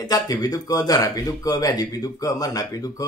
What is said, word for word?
Cati pituko, dara pituko, vedi pituko, manna pituko.